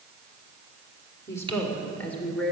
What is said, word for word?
He spoke, as we rarely